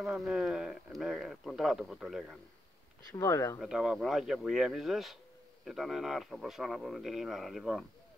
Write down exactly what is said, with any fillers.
Με, με κοντράτο που το λέγανε. Συμβόλαιο. Με τα βαπνάκια που γέμιζες ήταν ένα άρθρο ποσό να πούμε την ημέρα. Λοιπόν,